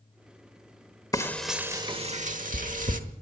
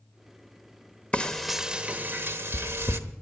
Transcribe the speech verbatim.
(no speech)